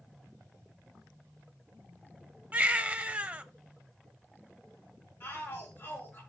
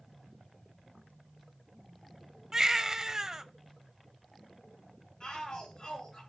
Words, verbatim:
Ow! Oh,